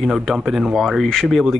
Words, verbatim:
you know, dump it in water. You should be able to